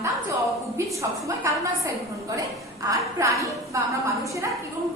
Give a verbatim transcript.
যে উদ্ভিদ সবসময় কার্বন ডাই অক্সাইড গ্রহণ করে আর প্রাণী বা আমরা মানুষেরা কিরকম